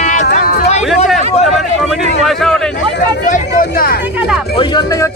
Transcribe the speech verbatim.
বুঝেছেন? কমিটির পয়সা ওঠেনি, ওই জন্যই